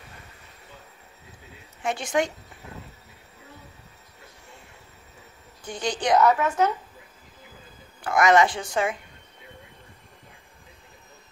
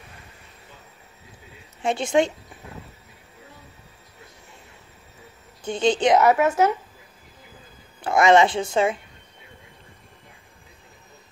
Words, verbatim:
How'd you sleep? Did you get your eyebrows done? Oh, eyelashes, sorry.